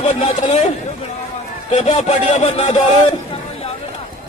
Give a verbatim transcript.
ना चले, कृपया पटिया पर ना दौड़े।